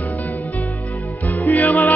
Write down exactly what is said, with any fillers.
(no speech)